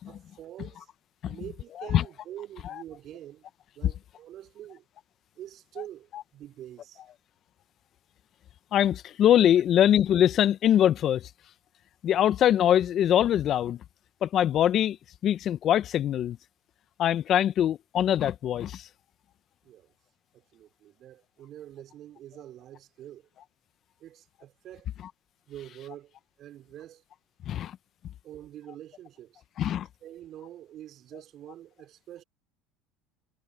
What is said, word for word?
a false maybe can win you again. Like, honestly, is still the base. I'm slowly learning to listen inward first. The outside noise is always loud, but my body speaks in quiet signals. I'm trying to honor that voice. Yes, absolutely. That inner listening is a life skill. It's affect your work and rest on the relationships. Saying no is just one expression.